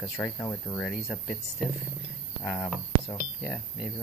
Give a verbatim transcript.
because right now it already is a bit stiff. Um, so yeah, maybe